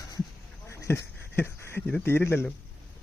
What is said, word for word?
ഇത് തീരില്ലല്ലോ.